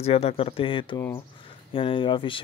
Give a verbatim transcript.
ज़्यादा करते हैं तो यानी ऑफिशियल